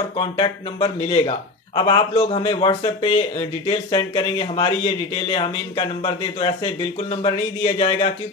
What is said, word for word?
और contact number मिलेगा। अब आप लोग हमें व्हाट्सएप पे डिटेल सेंड करेंगे, हमारी ये डिटेल है, हमें इनका नंबर दे, तो ऐसे बिल्कुल नंबर नहीं दिया जाएगा, क्योंकि